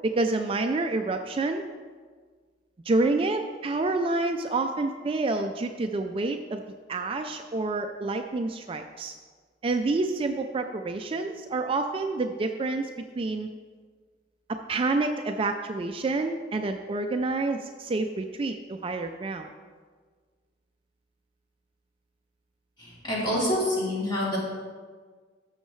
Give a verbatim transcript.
because a minor eruption, during it, power lines often fail due to the weight of the ash or lightning strikes. And these simple preparations are often the difference between a panicked evacuation and an organized, safe retreat to higher ground. I've also seen how the